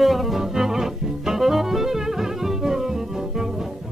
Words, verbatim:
(no speech)